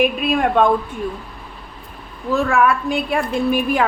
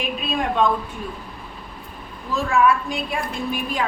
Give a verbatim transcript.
dream about you। वो रात में क्या दिन में भी